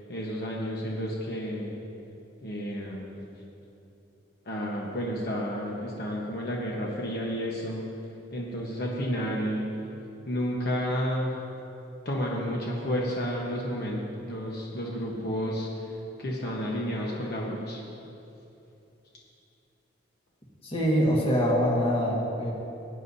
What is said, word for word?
esos años en los que, eh, ah, bueno, estaba, estaban como en la Guerra Fría y eso. Entonces al final nunca tomaron mucha fuerza los momen- los, los grupos que estaban alineados con la U R S S. Sí, o sea, bueno, nada.